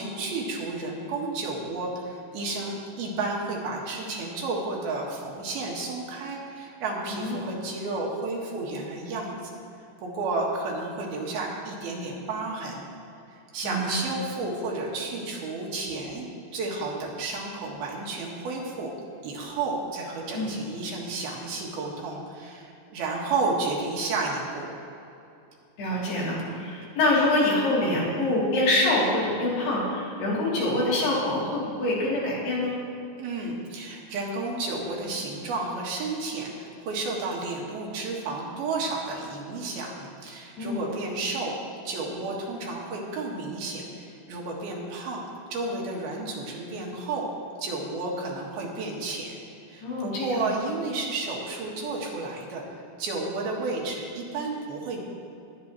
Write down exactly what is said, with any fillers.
去去除人工酒窝，医生一般会把之前做过的缝线松开，让皮肤和肌肉恢复原来样子，不过可能会留下一点点疤痕。想修复或者去除前，最好等伤口完全恢复以后再和整形医生详细沟通，然后决定下一步。了解了。那如果以后脸部变瘦或者变胖，人工酒窝的效果会不会跟着改变呢？嗯，人工酒窝的形状和深浅会受到脸部脂肪多少的影响。如果变瘦，酒窝通常会更明显；如果变胖，周围的软组织变厚，酒窝可能会变浅。不过，因为是手术做出来的，酒窝的位置一般不会